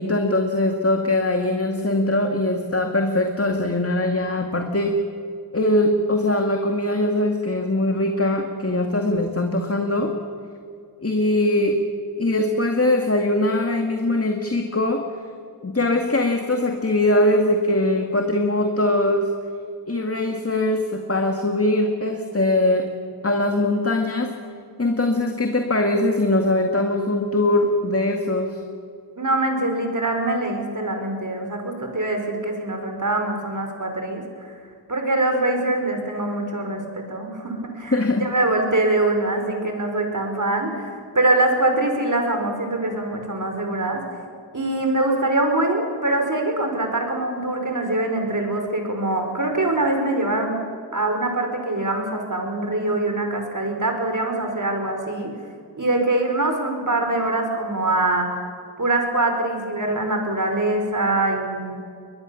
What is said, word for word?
Entonces todo queda ahí en el centro y está perfecto desayunar allá. Aparte, el, o sea, la comida ya sabes que es muy rica, que ya hasta se me está antojando. Y, y después de desayunar ahí mismo en el Chico, ya ves que hay estas actividades de que cuatrimotos y racers para subir este, a las montañas. Entonces, ¿qué te parece si nos aventamos un tour de esos? No manches, literal me leíste la mente. O sea, justo te iba a decir que si nos rentábamos unas cuatris, porque a los racers les tengo mucho respeto. Yo me volteé de uno, así que no soy tan fan. Pero las cuatris sí las amo, siento que son mucho más seguras. Y me gustaría un buen, pero sí hay que contratar como un tour que nos lleven entre el bosque, como creo que una vez me llevaron a una parte que llegamos hasta un río y una cascadita, podríamos hacer algo así. Y de que irnos un par de horas como a puras cuatris y ver la naturaleza